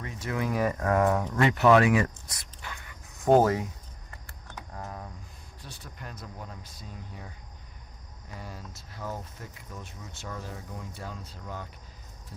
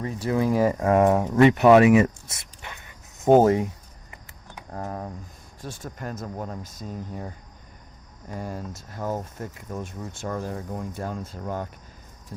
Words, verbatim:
redoing it, uh, repotting it fully. Um, just depends on what I'm seeing here and how thick those roots are that are going down into the rock.